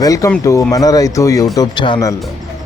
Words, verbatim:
Welcome to మన రైతు YouTube channel.